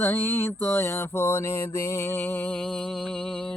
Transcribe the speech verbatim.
তাই তো ফোনে দে